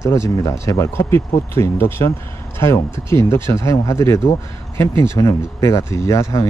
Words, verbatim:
떨어집니다. 제발 커피포트 인덕션 사용, 특히 인덕션 사용하더라도 캠핑 전용 육 배 와트 이하 사용